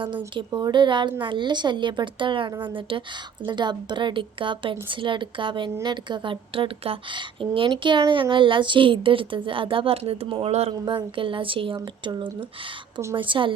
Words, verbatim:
നോക്കിയപ്പോൾ ഇവിടെ ഒരാൾ നല്ല ശല്യപ്പെടുത്തലാണ് വന്നിട്ട് ഒന്ന് ഡബ്ബർ എടുക്കുക, പെൻസിലെടുക്കുക, പെന്നെടുക്കുക, കട്ടർ എടുക്കുക, ഇങ്ങനെയൊക്കെയാണ് ഞങ്ങളെല്ലാം ചെയ്തെടുത്തത്. അതാ പറഞ്ഞത് മോൾ ഉറങ്ങുമ്പോൾ ഞങ്ങൾക്ക് എല്ലാം ചെയ്യാൻ പറ്റുള്ളൂ എന്ന്. അപ്പം ഉമ്മച്ചി